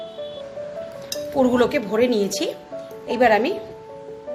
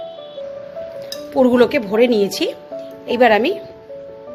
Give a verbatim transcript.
পুরগুলোকে ভরে নিয়েছি। এবার আমি